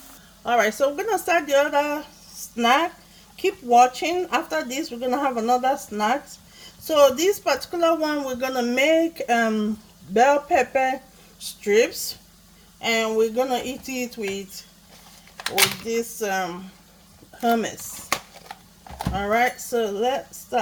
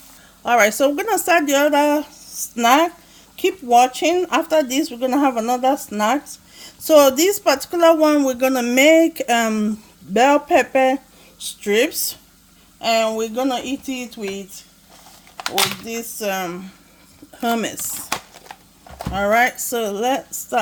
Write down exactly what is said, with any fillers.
Alright, so we're gonna start the other snack. Keep watching. After this, we're gonna have another snack. So this particular one, we're gonna make um bell pepper strips, and we're gonna eat it with with this um hummus. All right, so let's start.